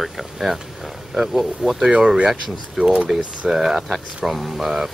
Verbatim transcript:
Yeah. Uh, what are your reactions to all these uh, attacks from uh,